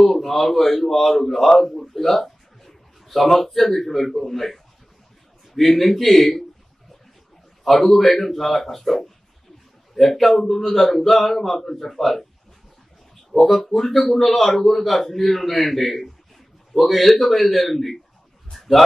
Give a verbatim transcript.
నాలుగు ఐదు ఆరు గ్రహాలు పూర్తిగా సమస్య దిశ వెళ్తూ ఉన్నాయి. దీని నుంచి అడుగు వేయడం చాలా కష్టం. ఎట్లా ఉంటుందో దాని ఉదాహరణ మాత్రం చెప్పాలి. ఒక కురిటి గుండలో అడుగులు కాసి నీళ్ళు ఉన్నాయండి. ఒక ఎలుక బయలుదేరింది.